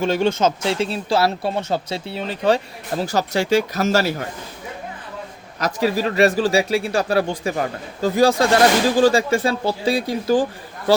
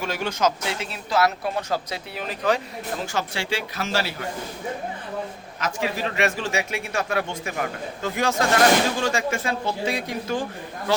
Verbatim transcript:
এগুলো এগুলো সবচাইতে কিন্তু আনকমন, সবচাইতে ইউনিক হয় এবং সবচাইতে খানদানি হয়। আজকের ভিডিও ড্রেসগুলো দেখলে কিন্তু আপনারা বুঝতে পারবেন। তো ভিউয়ার্সরা যারা ভিডিওগুলো দেখতেছেন প্রত্যেকে কিন্তু